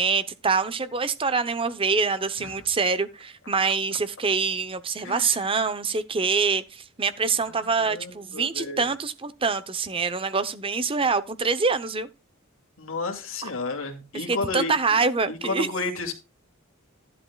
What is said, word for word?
e tal. Não chegou a estourar nenhuma veia, nada assim muito sério, mas eu fiquei em observação, não sei o quê. Minha pressão tava, tipo, vinte e tantos por tanto, assim, era um negócio bem surreal, com treze anos, viu? Nossa senhora. Eu E fiquei com quando, tanta e, raiva e quando o que. Corinthians